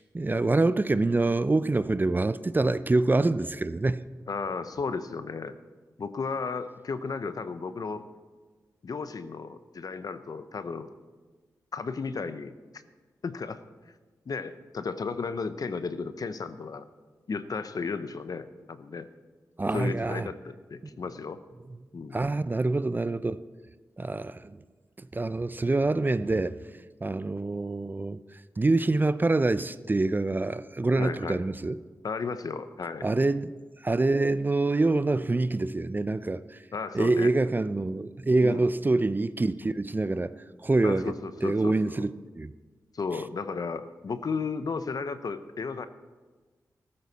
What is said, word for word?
いや、笑うときはみんな大きな声で笑ってたら記憶あるんですけれどね。ああ、そうですよね。僕は記憶ないけど、多分僕の両親の時代になると、多分歌舞伎みたいになんかね、例えば高倉健が出てくる健さんとか言った人いるんでしょうね、多分ね。ああ、そういう時代だったって聞きますよ。うん、ああ、なるほど、なるほど。ああ、あの、それはある面で、あの、ニューシネマ・パラダイスっていう映画がご覧になったことはいはい。あります？ありますよ。はい。あれ、あれのような雰囲気ですよね。なんか、ああ、えそうね。映画館の、映画のスうん。トーリーに一喜一憂しながら声をあ、上げそうそうそうそうて応援するっそう。ていう。そう、だから僕の世代だと映画館